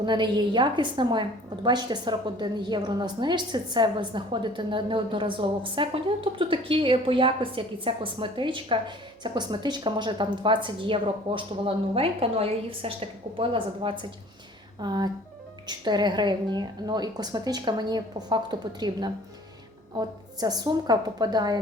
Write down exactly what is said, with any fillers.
Вона не є якісними. От бачите, сорок один євро на знижці, це ви знаходите неодноразово в секунді. Тобто такі по якості, як і ця косметичка. Ця косметичка, може, там двадцять євро коштувала новенька, ну а я її все ж таки купила за двадцять чотири гривні. Ну і косметичка мені по факту потрібна. От ця сумка попадає